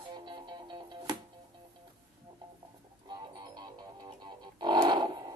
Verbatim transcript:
(no speech)